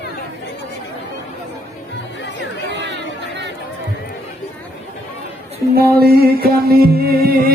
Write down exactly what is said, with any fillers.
nalikani